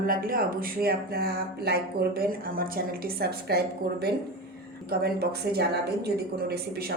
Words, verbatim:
লাগলে অবশ্যই আপনারা লাইক করবেন, আমার চ্যানেলটি সাবস্ক্রাইব করবেন, কমেন্ট বক্সে জানাবেন যদি কোনো রেসিপি